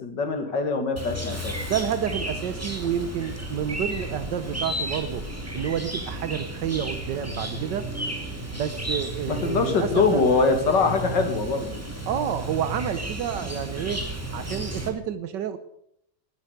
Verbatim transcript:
ده من الحياه اليوميه بتاعتنا اساسا. ده الهدف الاساسي، ويمكن من ضمن الاهداف بتاعته برضه ان هو دي تبقى حاجه ربحيه قدام بعد كده. بس ما تقدرش تلومه، هي بصراحه حاجه حلوه برضه. اه هو عمل كده يعني ايه عشان افاده البشريه